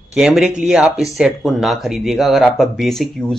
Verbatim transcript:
कैमरे के लिए आप इस सेट को ना खरीदिएगा। अगर आपका बेसिक यूज